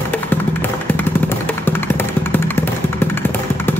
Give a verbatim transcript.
(no speech)